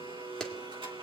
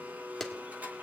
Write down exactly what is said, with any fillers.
(no speech)